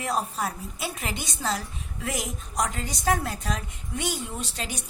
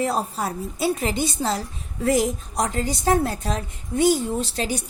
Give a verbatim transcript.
way of farming. In traditional way or traditional method, we use traditional